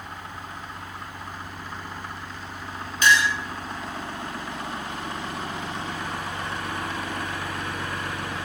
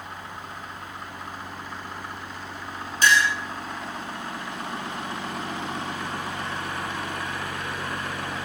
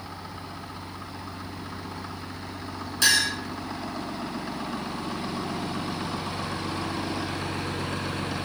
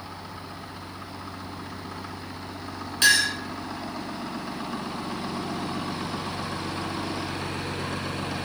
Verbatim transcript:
(no speech)